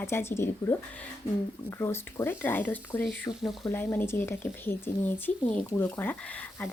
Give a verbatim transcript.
ভাজা জিরের গুঁড়ো রোস্ট করে ড্রাই রোস্ট করে শুকনো খোলায় মানে জিরেটাকে ভেজে নিয়েছি, নিয়ে গুঁড়ো করা। আর